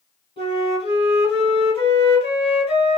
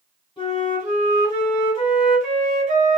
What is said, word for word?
(no speech)